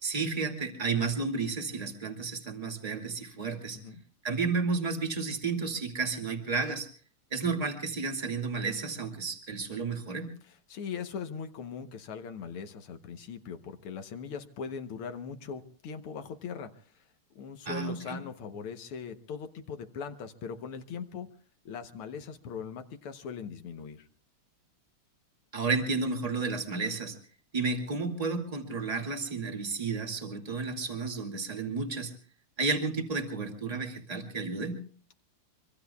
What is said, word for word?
Sí, fíjate, hay más lombrices y las plantas están más verdes y fuertes. Ujú. También vemos más bichos distintos y casi no hay plagas. Es normal que sigan saliendo malezas aunque s- el suelo mejore. Sí, eso es muy común que salgan malezas al principio, porque las semillas pueden durar mucho tiempo bajo tierra. Un Ah, suelo ok. sano favorece todo tipo de plantas, pero con el tiempo las malezas problemáticas suelen disminuir. Ahora entiendo mejor lo de las malezas. Dime, ¿cómo puedo controlarlas sin herbicidas, sobre todo en las zonas donde salen muchas? ¿Hay algún tipo de cobertura vegetal que ayude?